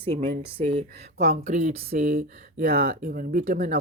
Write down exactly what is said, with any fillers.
cement से, concrete से या इवन बिटुमेन